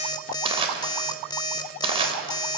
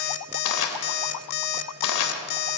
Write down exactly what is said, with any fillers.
(no speech)